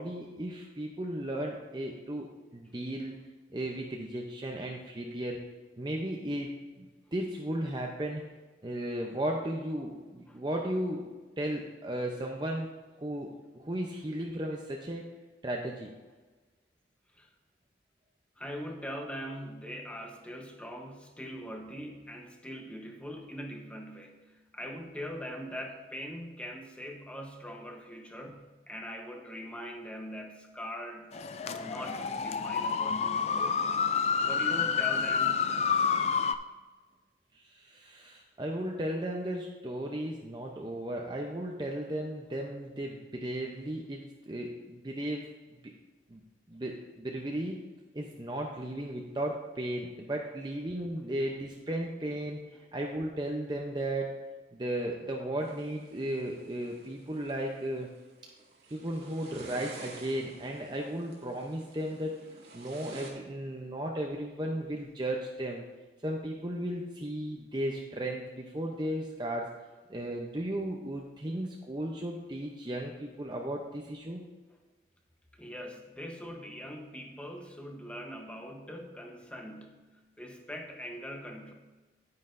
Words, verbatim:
if people learn uh, to deal uh, with rejection and failure, maybe uh, this would happen. Uh, what do you what do you tell uh, someone who who is healing from such a tragedy? I would tell them they are still strong, still worthy, and still beautiful in a different way. I would tell them that pain can shape a stronger future, and I would remind them that scar do not define a person's growth. What do you tell them? I will tell them their story is not over. I will tell them them they bravely it's uh, brave b- b- bravery is not living without pain, but living uh, despite pain. I will tell them that the the world needs uh, uh, people like uh, people who would rise again, and I will promise them that no ev- not everyone will judge them. Some people will see their strength before their scars. Uh, do you uh, think school should teach young people about this issue? Yes, they should. Young people should learn about consent, respect, anger control